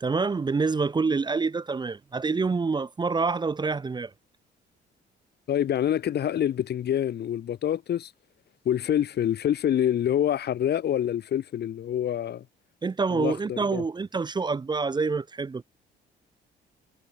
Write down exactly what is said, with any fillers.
تمام، بالنسبة لكل القلي ده تمام، هتقليهم في مرة واحدة وتريح دماغك. طيب يعني انا كده هقلي البتنجان والبطاطس والفلفل. الفلفل اللي هو حراق ولا الفلفل اللي هو انت و... انت الاخضر ده؟ و... انت وشوقك بقى زي ما تحب.